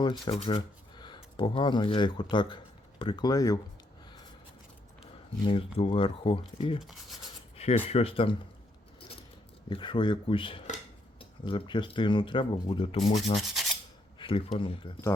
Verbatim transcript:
вже погано, я їх отак приклеїв вниз до верху і ще щось там, якщо якусь запчастину треба буде, то можна шліфанути. Так.